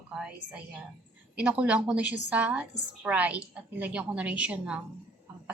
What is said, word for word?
Guys, ayan. Pinakuluan ko na siya sa Sprite at nilagyan ko na rin siya ng